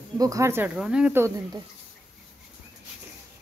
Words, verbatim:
बुखार चढ़ रहा है ना दो दिन तक।